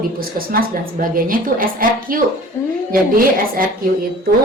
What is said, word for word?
di puskesmas dan sebagainya itu S R Q. Hmm. Jadi S R Q itu